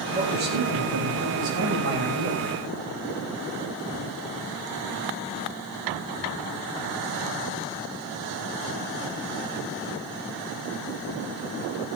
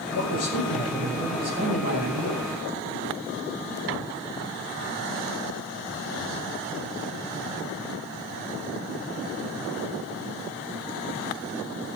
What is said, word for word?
What we're seeing is kind of ideal.